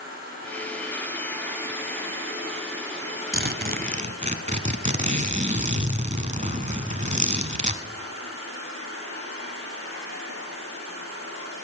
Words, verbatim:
(no speech)